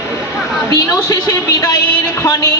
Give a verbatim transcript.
দিন শেষে বিদায়ের ক্ষণে